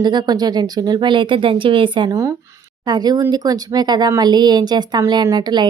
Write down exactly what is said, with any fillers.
ముందుగా కొంచెం రెండు చిన్నులపాయలు అయితే దంచి వేసాను. కర్రీ ఉంది కొంచెమే కదా మళ్ళీ ఏం చేస్తాంలే అన్నట్టు లైట్